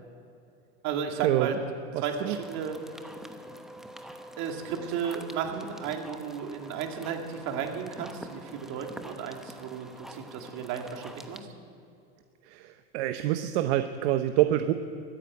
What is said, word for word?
Also ich sag ja, mal, zwei verschiedene äh, Skripte machen. Einen, wo du in Einzelheiten tiefer reingehen kannst, die viel bedeuten, und eins, wo du im Prinzip das für den Laien verständlich machst. Ich muss es dann halt quasi doppelt